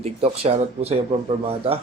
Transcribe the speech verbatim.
TikTok, shoutout po sa iyo from Permata.